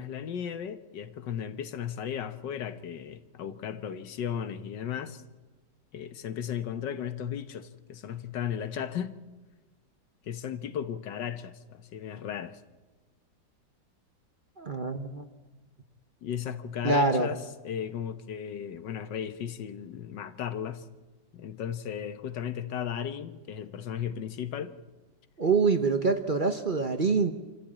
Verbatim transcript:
la nieve y después cuando empiezan a salir afuera que, a buscar provisiones y demás, eh, se empiezan a encontrar con estos bichos, que son los que estaban en la chata, que son tipo cucarachas, así medias raras. Ah, Y esas claro. cucarachas, eh, como que, bueno, es re difícil matarlas. Entonces, justamente está Darín, que es el personaje principal. Uy, pero qué actorazo Darín.